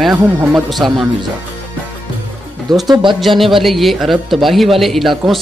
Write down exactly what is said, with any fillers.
मैं हूं मोहम्मद उसामा मिर्ज़ा। दोस्तों, बच जाने वाले ये अरब तबाही वाले इलाकों